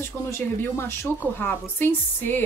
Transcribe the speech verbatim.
Quando o gerbil machuca o rabo, sem ser